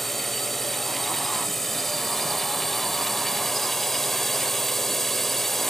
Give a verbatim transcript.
(no speech)